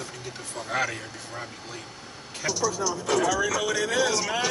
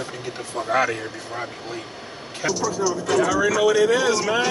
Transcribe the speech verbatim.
And get the fuck out of here before I be late. I already know what it is, man.